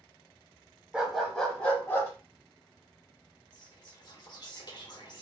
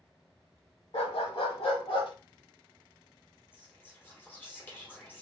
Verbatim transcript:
It's, it's, it's just getting crazy.